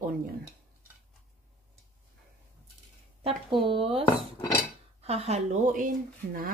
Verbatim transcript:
onion. Tapos, hahaluin na